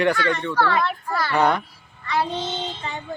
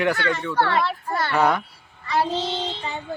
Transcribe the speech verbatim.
असं काहीतरी होतं ना. हा आणि काय